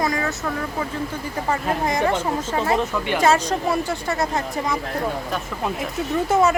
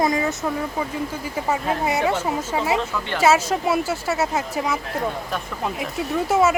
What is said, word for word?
পনেরো ষোলো পর্যন্ত দিতে পারবে ভাইয়ারা, সমস্যা নাই। চারশো পঞ্চাশ টাকা থাকছে মাত্র, একটু দ্রুত